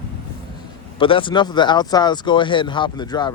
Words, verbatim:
But that's enough of the outside. Let's go ahead and hop in the driver's